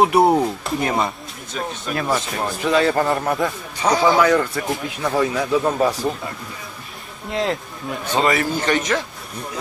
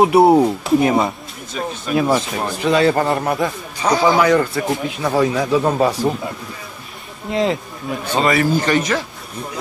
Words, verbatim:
Dół, tu nie ma. Nie ma czego. Sprzedaje pan armatę? To pan major chce kupić na wojnę do Donbasu? Nie. Co, najemnika idzie?